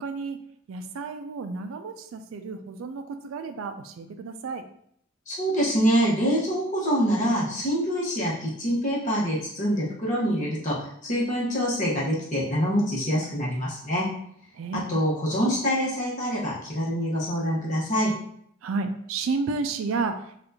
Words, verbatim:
他に野菜を長持ちさせる保存のコツがあれば教えてください。そうですね。冷蔵保存なら新聞紙やキッチンペーパーで包んで袋に入れると水分調整ができて長持ちしやすくなりますね。あと、保存したい野菜があれば気軽にご相談ください。はい。新聞紙や